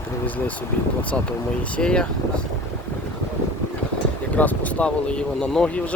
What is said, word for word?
Привезли собі двадцятого Моїсея. Якраз поставили його на ноги вже.